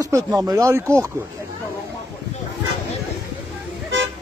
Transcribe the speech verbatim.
Spytna mig, där i kochen.